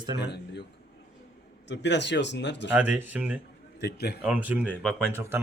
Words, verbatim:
Herhalde yok. Dur biraz şey olsunlar dur. Hadi şimdi. Bekle. Oğlum şimdi. Bak ben çoktan